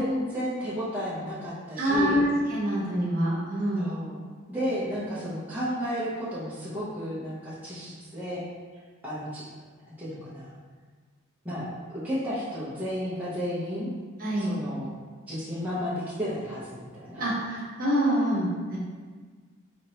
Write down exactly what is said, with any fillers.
全然手応えもなかったし。ああ、事件の後には。うん。そう。で、なんかその考えることもすごくなんか稚拙で、あの、ちなんていうのかな。まあ、受けた人全員が全員、はい。その、自信満々で来てないはずみたいな。あ、うんうん。え